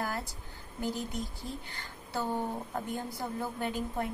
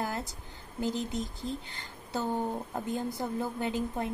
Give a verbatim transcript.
आज मेरी दी की। तो अभी हम सब लोग वेडिंग पॉइंट